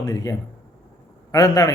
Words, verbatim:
വന്നിരിക്കുകയാണ്. അതെന്താണ്?